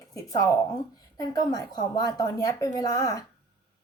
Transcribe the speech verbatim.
สิบสองนั่นก็หมายความว่าตอนนี้เป็นเวลา